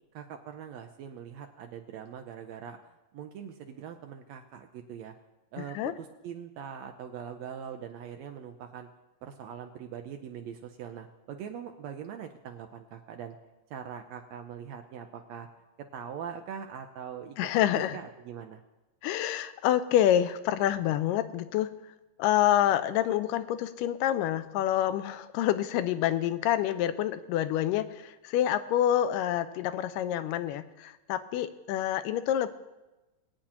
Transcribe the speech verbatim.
Kakak pernah nggak sih melihat ada drama gara-gara mungkin bisa dibilang temen Kakak gitu ya, eee, Ah putus cinta atau galau-galau dan akhirnya menumpahkan persoalan pribadinya di media sosial. Nah, bagaimana bagaimana itu tanggapan Kakak dan cara Kakak melihatnya? Apakah ketawa kah atau ikut sedih kah atau gimana? Oke, pernah banget gitu, eee, dan bukan putus cinta malah kalau kalau bisa dibandingkan ya, biarpun dua-duanya sih aku, eee, tidak merasa nyaman ya, tapi, eee, ini tuh leb